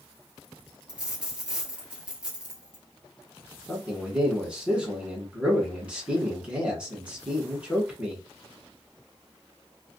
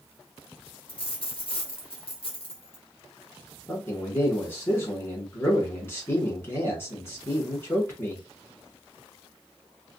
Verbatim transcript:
Something within was sizzling and brewing and steaming gas, and steam choked me.